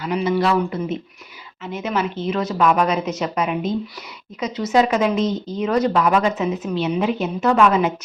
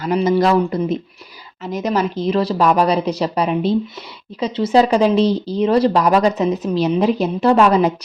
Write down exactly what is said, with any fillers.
ఆనందంగా ఉంటుంది అనేది మనకి ఈరోజు బాబాగారు అయితే చెప్పారండి. ఇక చూశారు కదండి, ఈరోజు బాబాగారి సందేశం మీ అందరికీ ఎంతో బాగా నచ్చింది.